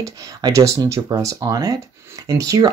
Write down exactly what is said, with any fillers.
I just need to press on it. And here